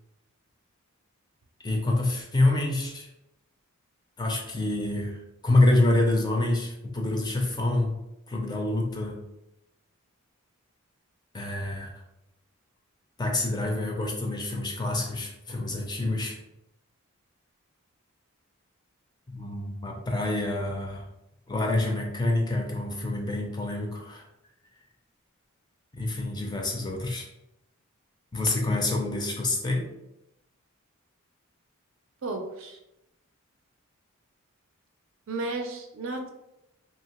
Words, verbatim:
E quanto a filmes, acho que, como a grande maioria dos homens, O Poderoso Chefão, Clube da Luta, é, Taxi Driver, eu gosto também de filmes clássicos, filmes antigos. Uma Praia, Laranja Mecânica, que é um filme bem polêmico, enfim, diversos outros. Você conhece algum desses que eu citei? Poucos, mas noto.